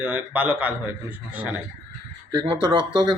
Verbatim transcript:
অনেক ভালো কাজ হয়, কোনো সমস্যা নাই। ঠিকমতো রক্ত